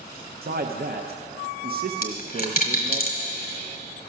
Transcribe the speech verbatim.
Besides that, his sisters chose to ignore him.